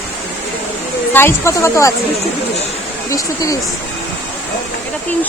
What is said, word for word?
Size কত কত আছে? বিশ টু তিরিশ। এটা তিনশো।